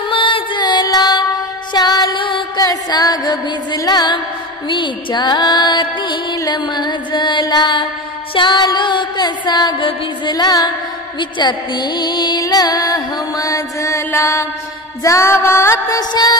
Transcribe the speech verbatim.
समजला शालू कसा ग भिजला विचारतील मजला शालू कसा ग भिजला विचारतील मजला जावा तशा